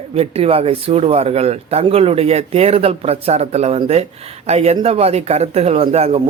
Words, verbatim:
வெற்றி வாகை சூடுவார்கள். தங்களுடைய தேர்தல் பிரச்சாரத்தில் வந்து எந்த மாதிரி கருத்துகள் வந்து அங்கே